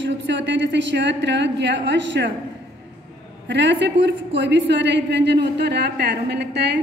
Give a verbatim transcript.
रूप से होते हैं, जैसे श, त्र, ज्ञ और श। र से पूर्व कोई भी स्वर रहित व्यंजन हो तो रा पैरों में लगता है।